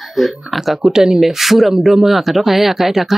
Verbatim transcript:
Akakuta nimefura mdomo, akatoka yeye akaenda